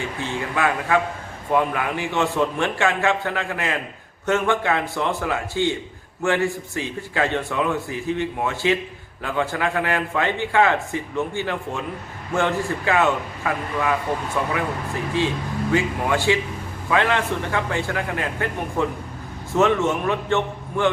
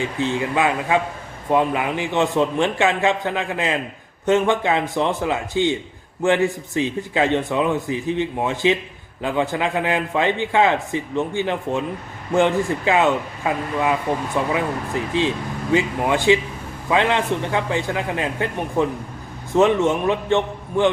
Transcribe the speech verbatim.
พีกันบ้างนะครับฟอร์มหลังนี่ก็สดเหมือนกันครับชนะคะแนนเพิงพักการสอสละชีพเมื่อที่สิบสี่พฤศจิกายนสองพันห้าร้อยหกสิบสี่ที่วิกหมอชิดแล้วก็ชนะคะแนนไฟพิฆาตสิทธิ์หลวงพี่น้ำฝนเมื่อวันที่สิบเก้าธันวาคมสองพันห้าร้อยหกสิบสี่ที่วิกหมอชิดไฟล่าสุดนะครับไปชนะคะแนนเพชรมงคลสวนหลวงรถยกเมื่อ